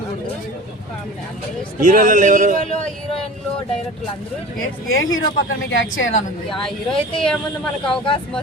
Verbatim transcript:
హీరోలు హీరోలు హీరోయిన్లు డైరెక్టర్లు అందరూ ఏ హీరో పక్కన మీకు యాక్ట్ చేయాలని ఉంది? ఆ హీరో అయితే ఏముంది, మనకు అవకాశం